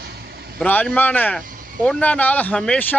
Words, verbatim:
ਵਿਰਾਜਮਾਨ ਹੈ ਉਹਨਾਂ ਨਾਲ ਹਮੇਸ਼ਾ